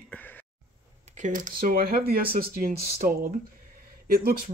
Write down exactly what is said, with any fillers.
Okay, so I have the S S D installed. It looks